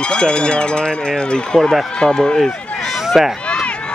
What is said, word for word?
seven yard line, and the quarterback for Carrboro is sacked.